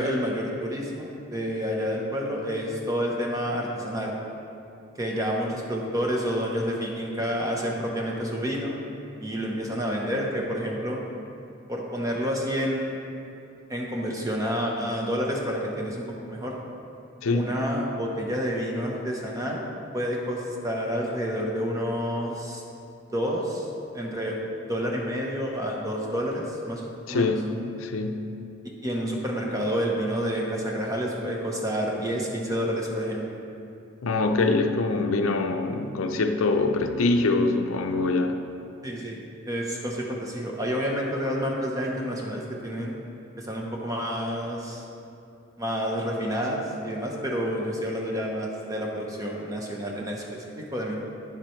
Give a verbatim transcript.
El mayor turismo de allá del pueblo es todo el tema artesanal, que ya muchos productores o dueños de finca hacen propiamente su vino y lo empiezan a vender, que por ejemplo, por ponerlo así en, en conversión a, a dólares para que entiendas un poco mejor, Sí. una botella de vino artesanal puede costar alrededor de unos dos, entre dólar y medio a dos dólares, más o menos. Sí, sí. Y, y en un supermercado el vino de Casa Grajales puede costar diez quince dólares, por ejemplo. Ah, ok, es como un vino con cierto prestigio, supongo ya. Sí, sí, es con cierto prestigio. Hay obviamente otras marcas ya internacionales que tienen, que están un poco más, más refinadas y demás, pero yo estoy hablando ya más de la producción nacional en específico de vino.